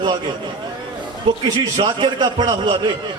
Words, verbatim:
वो किसी जाकिर का पढ़ा हुआ नहीं।